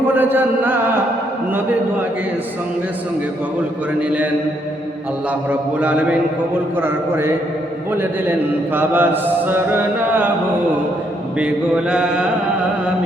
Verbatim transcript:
বলে যান না, নবীর দোয়াকে সঙ্গে সঙ্গে কবুল করে নিলেন। আল্লাহ রাব্বুল আলামিন কবুল করার পরে বলে দিলেন ফাবাসসারনাহু বিগুলাম